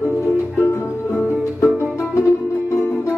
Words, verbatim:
(no speech)